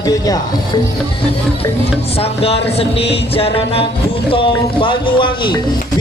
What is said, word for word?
Selanjutnya Sanggar Seni Jarana Buto Banyuwangi.